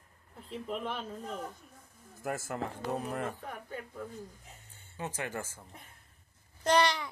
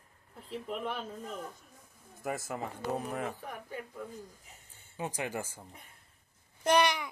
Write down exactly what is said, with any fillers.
Aqui para lá no novo. Dai seama, domnul ea. Nu ți-ai dat seama.